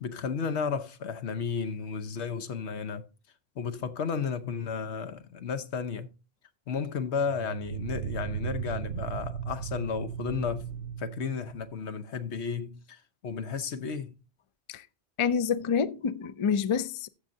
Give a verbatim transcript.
بتخلينا نعرف احنا مين وازاي وصلنا هنا، وبتفكرنا اننا كنا ناس تانية. وممكن بقى يعني ن... يعني نرجع نبقى احسن لو فضلنا فاكرين احنا كنا بنحب ايه وبنحس بايه. يعني الذكريات م- مش بس